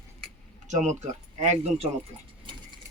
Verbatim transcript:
চমৎকার, একদম চমৎকার।